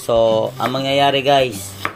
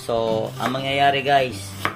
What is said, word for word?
So, ang mangyayari guys,